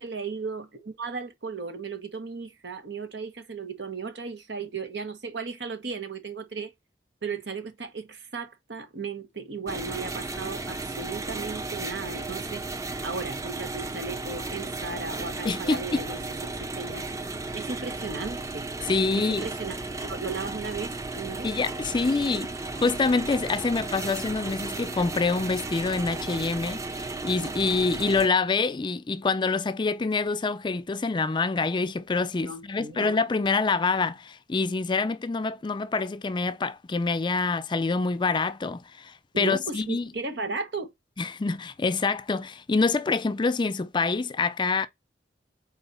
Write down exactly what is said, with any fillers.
se le ha ido nada el color, me lo quitó mi hija, mi otra hija se lo quitó a mi otra hija y yo ya no sé cuál hija lo tiene porque tengo tres, pero el chaleco está exactamente igual, no le ha pasado absolutamente nada. Entonces, ahora, comprarte un chaleco en Zara o acá en Falabella, es impresionante, es Sí, impresionante. Lo, lo lavas una vez y y ya, listo. sí. Justamente hace me pasó hace unos meses que compré un vestido en H y M y, y, y lo lavé y, y cuando lo saqué ya tenía dos agujeritos en la manga. Yo dije, pero sí, Dios ¿sabes? Pero es mío. la primera lavada y sinceramente no me, no me parece que me haya, pa- que me haya salido muy barato. Pero No, pues si ni sí, siquiera es barato. exacto. Y no sé, por ejemplo, si en su país, acá.